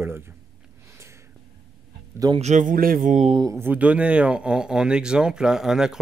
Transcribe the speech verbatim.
Donc je voulais vous, vous donner en, en, en exemple un, un acronyme